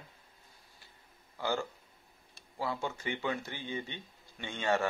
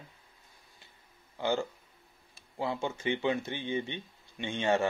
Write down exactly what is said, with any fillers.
और वहां पर थ्री पॉइंट थ्री ये भी नहीं आ रहा